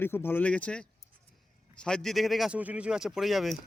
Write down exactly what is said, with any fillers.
খুব ভালো লেগেছে। সাইড দিয়ে দেখে দেখে আসে, উঁচু নিচু আছে, পড়ে যাবে।